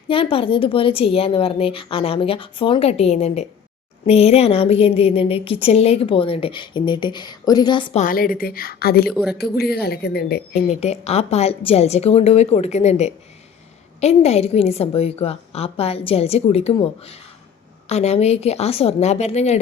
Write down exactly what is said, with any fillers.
ഞാൻ പറഞ്ഞതുപോലെ ചെയ്യാമെന്ന് പറഞ്ഞ് അനാമിക ഫോൺ കട്ട് ചെയ്യുന്നുണ്ട്. നേരെ അനാമിക എന്ത് ചെയ്യുന്നുണ്ട്, കിച്ചണിലേക്ക് പോകുന്നുണ്ട്. എന്നിട്ട് ഒരു ഗ്ലാസ് പാലെടുത്ത് അതിൽ ഉറക്ക ഗുളിക കലക്കുന്നുണ്ട്. എന്നിട്ട് ആ പാൽ ജലജയ്ക്ക് കൊണ്ടുപോയി കൊടുക്കുന്നുണ്ട്. എന്തായിരിക്കും ഇനി സംഭവിക്കുക? ആ പാൽ ജലജ കുടിക്കുമോ? അനാമികയ്ക്ക് ആ സ്വർണ്ണാഭരണങ്ങൾ